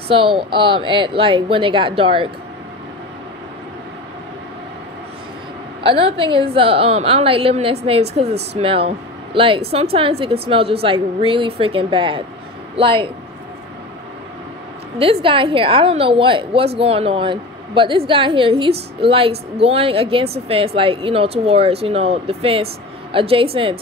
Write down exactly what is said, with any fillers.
So um, at like when it got dark. Another thing is uh, um, I don't like living next to neighbors because of the smell. Like sometimes it can smell just like really freaking bad. Like this guy here, I don't know what what's going on. But this guy here, he's like going against the fence, like, you know, towards, you know, the fence adjacent